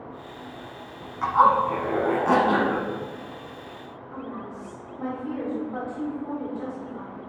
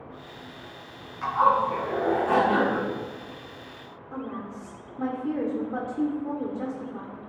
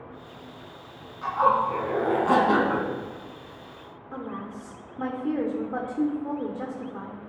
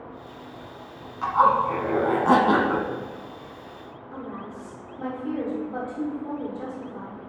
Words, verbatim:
Alas, my fears were but too fully justified.